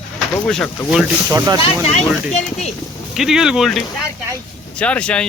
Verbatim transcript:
बघू शकता गोल्टी छोटा मध्ये गोल्टी किती गेली गोल्टी चारशे ऐंशी